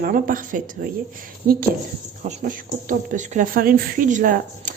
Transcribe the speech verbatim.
Vraiment parfaite, vous voyez. Nickel. Franchement, je suis contente parce que la farine fluide, je la,